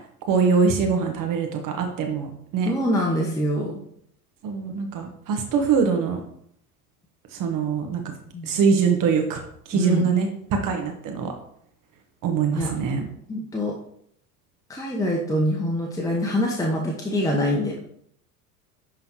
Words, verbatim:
こういう美味しいご飯食べるとかあってもね。そうなんですよ。そうなんかファストフードのそのなんか水準というか基準がね、うん、高いなってのは思いますね。本当海外と日本の違いに話したらまたキリがないんで、